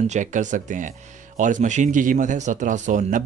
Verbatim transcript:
check कर सकते हैं और इस मशीन की कीमत है सत्रह सौ नब्बे